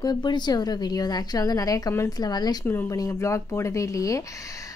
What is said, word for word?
பிடிச்ச ஒரு வீடியோ அது. ஆக்சுவலாக வந்து நிறைய கமெண்ட்ஸில் வரலட்சுமி நோன்பு நீங்கள் வ்ளாக் போடவே இல்லையே,